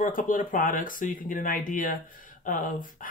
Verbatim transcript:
for a couple of the products so you can get an idea of